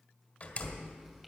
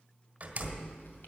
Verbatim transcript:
(no speech)